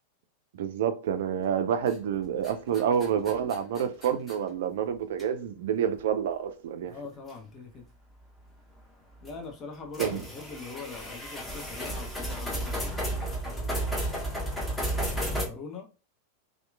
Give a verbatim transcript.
بالظبط يعني. الواحد اصلا اول ما بولع على نار الفرن ولا نار البوتاجاز الدنيا بتولع اصلا يعني. اه طبعا كده كده. لا انا بصراحه برضه بحب اللي هو الحاجات اللي فيها سريعه وكده، مثلا مكرونه